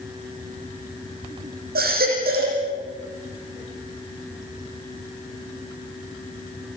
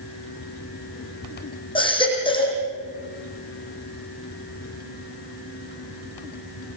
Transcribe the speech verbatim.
(no speech)